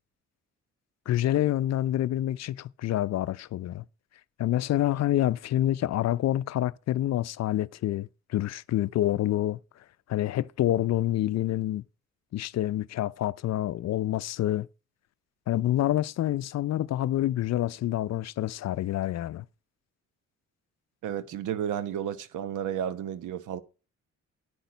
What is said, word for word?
güzele yönlendirebilmek için çok güzel bir araç oluyor. Ya mesela hani ya filmdeki Aragorn karakterinin asaleti, dürüstlüğü, doğruluğu, hani hep doğruluğun, iyiliğinin işte mükafatına olması. Hani bunlar mesela insanları daha böyle güzel asil davranışlara sergiler yani. Evet, bir de böyle hani yola çıkanlara yardım ediyor falan.